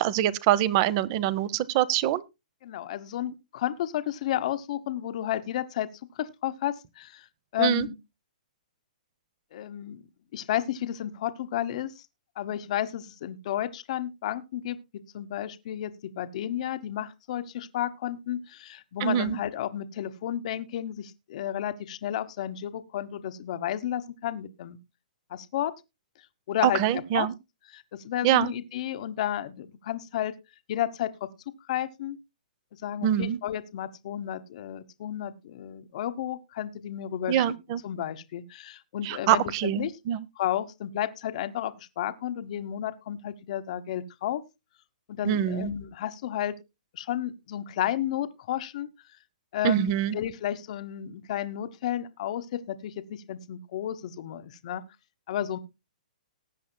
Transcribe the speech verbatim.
Also, jetzt quasi mal in 'nem in 'ner Notsituation? Genau, also so 'n Konto solltest du dir aussuchen, wo du halt jederzeit Zugriff drauf hast. Mhm. Ähm ähm, ich weiß nicht, wie das in Portugal ist, aber ich weiß, dass es in Deutschland Banken gibt, wie zum Beispiel jetzt die Badenia, die macht solche Sparkonten, wo man dann Mhm. halt auch mit Telefonbanking sich, äh, relativ schnell auf sein Girokonto das überweisen lassen kann mit 'nem Passwort oder halt per Okay, ja. Post. Das wäre so 'ne Ja. Idee und da d du kannst halt jederzeit drauf zugreifen, sagen: „Okay, ich Mhm. brauche jetzt mal zweihundert äh, zweihundert, äh, Euro, kannst du die mir Ja, rüberschicken?“ ja. Zum Beispiel. Und, äh, Ah, wenn du's dann okay, nicht ja. brauchst, dann bleibt's halt einfach aufm Sparkonto und jeden Monat kommt halt wieder da Geld drauf. Und dann, Mhm. ähm, hast du halt schon so 'n kleinen Notgroschen, ähm, der Mhm. dir vielleicht so in kleinen Notfällen aushilft. Natürlich jetzt nicht, wenn's 'ne große Summe ist, ne? Aber so